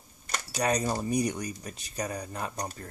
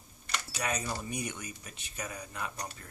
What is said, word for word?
diagonal immediately, but you gotta not bump your